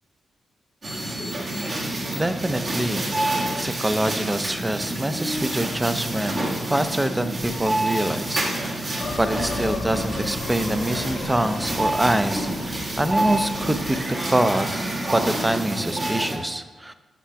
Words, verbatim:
Definitely, psychological stress messes with your judgment faster than people realize, but it still doesn't explain the missing tongues or eyes. Animals could be the cause, but the timing is suspicious.